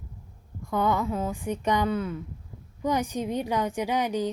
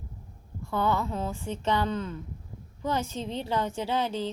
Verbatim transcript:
ขออโหสิกรรมเพื่อชีวิตเราจะได้ดี